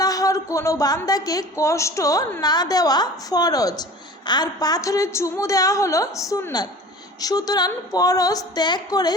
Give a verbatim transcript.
আল্লাহর কোনো বান্দাকে কষ্ট না দেওয়া ফরজ, আর পাথরে চুমু দেওয়া হলো সুন্নাত। সুতরাং ফরজ ত্যাগ করে